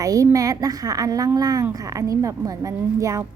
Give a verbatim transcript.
สายแมสนะคะอันล่างๆค่ะอันนี้แบบเหมือนมันยาว